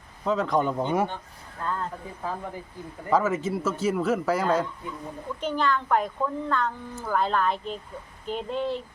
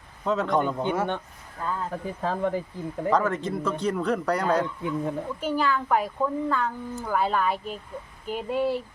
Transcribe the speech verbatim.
ว่าเป็นข้าวหรอบ่เนาะปฏิฐานว่าได้กินกันเลยฝันว่าได้กินตัวกินขึ้นไปยังไงกินกันโอเคย่างไปคนนั่งหลายๆเกเกได้